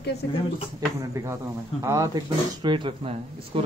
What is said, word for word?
कैसे एक मिनट दिखाता हूँ मैं। हाथ एकदम स्ट्रेट रखना है, इसको